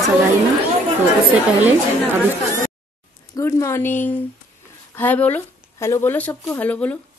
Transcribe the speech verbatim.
सगाई में, तो उससे पहले अभी गुड मॉर्निंग, हाय बोलो, हेलो बोलो सबको, हेलो बोलो।